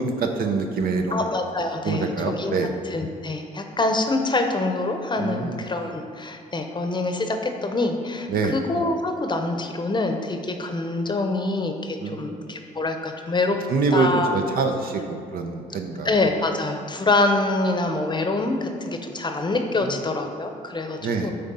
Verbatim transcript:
같은 느낌의 어 이런 맞아요. 네. 운동일까요? 조깅 네. 같은 네 약간 숨찰 정도로 하는 음. 그런 네 러닝을 시작했더니 네. 그거 하고 난 뒤로는 되게 감정이 이렇게 좀 음. 이렇게 뭐랄까 좀 독립을 좀 외롭다 잘 찾으시고 그런 편인가요? 예 맞아요. 불안이나 뭐 외로움 같은 게 좀 잘 안 음. 느껴지더라고요. 그래 가지고 네.